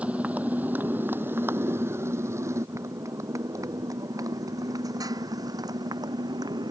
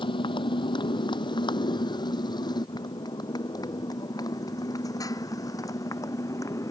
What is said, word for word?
(no speech)